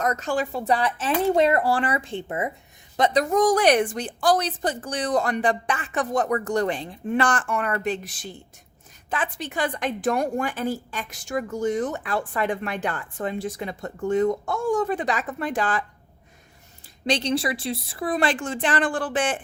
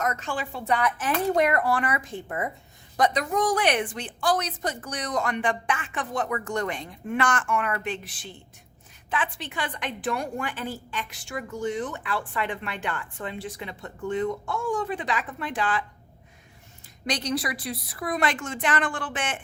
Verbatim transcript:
our colorful dot anywhere on our paper, but the rule is we always put glue on the back of what we're gluing, not on our big sheet. That's because I don't want any extra glue outside of my dot. So I'm just gonna put glue all over the back of my dot, making sure to screw my glue down a little bit